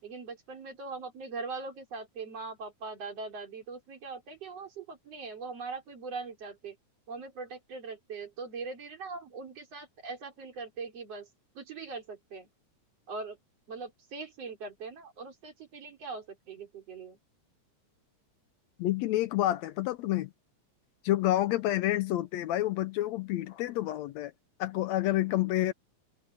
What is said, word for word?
लेकिन बचपन में तो हम अपने घर वालों के साथ थे, माँ पापा दादा दादी, तो उसमें क्या होता है कि वो सिर्फ अपने हैं, वो हमारा कोई बुरा नहीं चाहते, वो हमें प्रोटेक्टेड रखते हैं। तो धीरे धीरे ना हम उनके साथ ऐसा फील करते हैं कि बस कुछ भी कर सकते हैं, और मतलब सेफ फील करते हैं ना, और उससे अच्छी फीलिंग क्या हो सकती है किसी के लिए। लेकिन एक बात है पता तुम्हें, जो गांव के पेरेंट्स होते हैं भाई वो बच्चों को पीटते तो बहुत है। अको- अगर कंपेयर